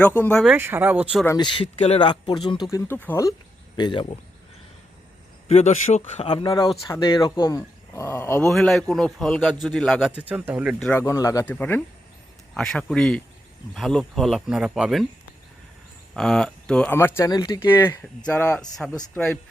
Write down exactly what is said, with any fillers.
এরকমভাবে সারা বছর আমি শীতকালের আগ পর্যন্ত কিন্তু ফল পেয়ে যাব। প্রিয় দর্শক, আপনারাও ছাদে এরকম অবহেলায় কোনো ফল গাছ যদি লাগাতে চান তাহলে ড্রাগন লাগাতে পারেন। আশা করি ভালো ফল আপনারা পাবেন। তো আমার চ্যানেলটিকে যারা সাবস্ক্রাইব